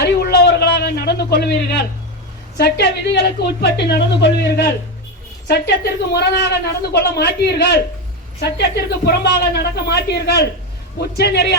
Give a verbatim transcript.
அறிவுள்ளவர்களாக நடந்து கொள்வீர்கள், சட்ட விதிகளுக்கு உட்பட்டு நடந்து கொள்வீர்கள், சட்டத்திற்கு முரணாக நடந்து கொள்ள மாட்டீர்கள், சட்டத்திற்கு புறம்பாக நடக்க மாட்டீர்கள், உச்ச நெறி